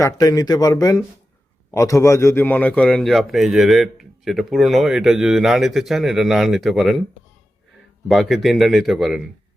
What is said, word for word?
চারটায় নিতে পারবেন, অথবা যদি মনে করেন যে আপনি এই যে রেড যেটা পুরনো এটা যদি না নিতে চান এটা না নিতে পারেন, বাকি তিনটা নিতে পারেন।